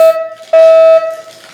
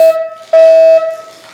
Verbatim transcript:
(no speech)